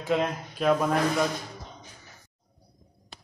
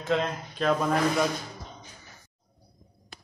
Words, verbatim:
करें क्या बना अभी तक।